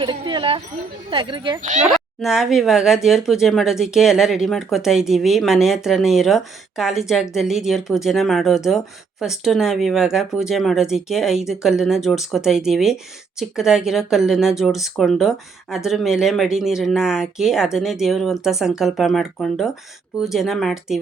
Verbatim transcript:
ನಾವಿವಾಗ ದೇವ್ರ ಪೂಜೆ ಮಾಡೋದಕ್ಕೆ ಎಲ್ಲ ರೆಡಿ ಮಾಡ್ಕೋತಾ ಇದ್ದೀವಿ. ಮನೆ ಹತ್ರನೇ ಇರೋ ಖಾಲಿ ಜಾಗದಲ್ಲಿ ದೇವ್ರ ಪೂಜೆನ ಮಾಡೋದು. ಫಸ್ಟು ನಾವಿವಾಗ ಪೂಜೆ ಮಾಡೋದಕ್ಕೆ ಐದು ಕಲ್ಲನ್ನು ಜೋಡಿಸ್ಕೊತಾ ಇದ್ದೀವಿ. ಚಿಕ್ಕದಾಗಿರೋ ಕಲ್ಲನ್ನು ಜೋಡಿಸ್ಕೊಂಡು ಅದ್ರ ಮೇಲೆ ಮಡಿ ನೀರನ್ನು ಹಾಕಿ ಅದನ್ನೇ ದೇವರು ಅಂತ ಸಂಕಲ್ಪ ಮಾಡಿಕೊಂಡು ಪೂಜೆನ ಮಾಡ್ತೀವಿ.